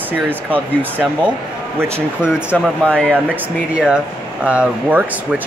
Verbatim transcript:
series called Viewsemble, which includes some of my uh, mixed media uh, works, which